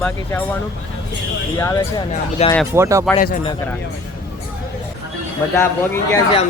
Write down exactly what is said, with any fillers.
બાકી છે આવવાનું એ આવે છે અને આ બધા અહીંયા ફોટો પાડે છે નકરા બધા ભોગી ગયા છે. આમ